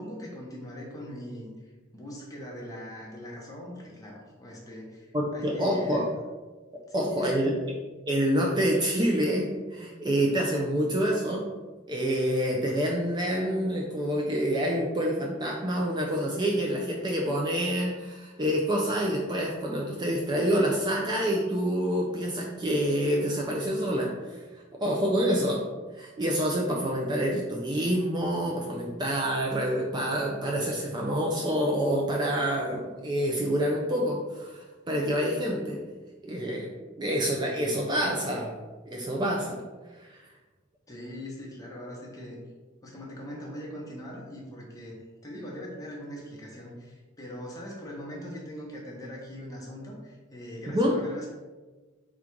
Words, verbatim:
Supongo que continuaré con mi búsqueda de la de la razón, porque claro, este, hay Porque, que ojo, sí, ojo, en el, en el norte de Chile eh, te hacen mucho eso. Eh, te venden como que hay un pueblo fantasma, una cosa así, que es la gente que pone eh, cosas y después cuando tú estés distraído las saca y tú piensas que desapareció sola. Ojo con eso. Y eso hacen para fomentar el turismo, para fomentar, eh, para, para hacerse famoso o para eh, figurar un poco, para que vaya gente. Eh, eso, eso pasa, eso pasa. sí, sí, claro, ahora sí que, pues como te comento, voy a continuar y porque, te digo, debe tener alguna explicación, pero, ¿sabes? Por el momento ya tengo que atender aquí un asunto. Eh, gracias por Ujú. regresar.